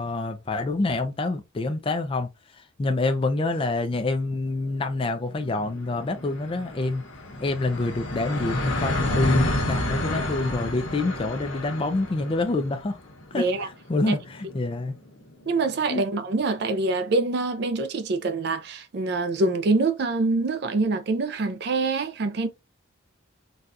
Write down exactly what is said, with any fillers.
Ờ, phải đúng ngày ông Táo, tiệc ông Táo hay không, nhưng mà em vẫn nhớ là nhà em năm nào cũng phải dọn ờ, bát hương đó đó. Em em là người được đảm nhiệm xung quanh đi cầm mấy cái bát hương rồi đi kiếm chỗ để đi đánh bóng cái những cái bát hương đó. Thế à? Một lần. Dạ. Nhưng mà sao lại đánh bóng nhở? Tại vì à, bên à, bên chỗ chị chỉ cần là à, dùng cái nước à, nước gọi như là cái nước hàn the ấy, hàn the